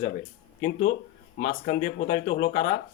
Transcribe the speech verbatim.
যাবে। কিন্তু মাঝখান দিয়ে প্রতারিত হলো কারা?